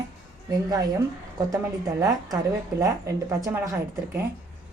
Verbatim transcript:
வெங்காயம், கொத்தமல்லி தழை, கருவேப்பிலை, ரெண்டு பச்சை மிளகாய் எடுத்திருக்கேன்.